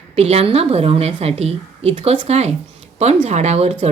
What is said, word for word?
पिल्लांना भरवण्यासाठी इतकंच काय, पण झाडावर चढ